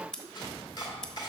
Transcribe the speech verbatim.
(no speech)